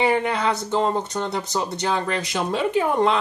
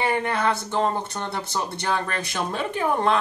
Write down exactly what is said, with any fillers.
And how's it going? Welcome to another episode of the John Graves Show. Metal Gear Online